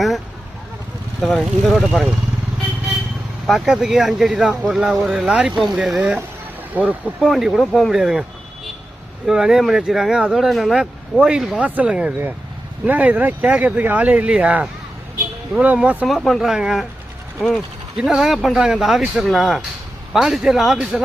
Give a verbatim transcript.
இந்த பாருங்க, இந்த ரோட்டை பாருங்க, பக்கத்துக்கு அஞ்சு அடி தான். ஒரு ஒரு லாரி போக முடியாது, ஒரு குப்பை வண்டி கூட போக முடியாதுங்க. இவ்வளோ அநியாயம் பண்ணி வச்சுருக்காங்க. அதோட என்னென்னா கோயில் வாசலுங்க இது. என்னங்க இதெல்லாம் கேட்கறதுக்கு ஆளே இல்லையா? இவ்வளோ மோசமாக பண்ணுறாங்க. ம் என்னதாங்க பண்ணுறாங்க இந்த ஆஃபீஸர்னா? பாண்டிச்சேரியில் ஆஃபீஸர்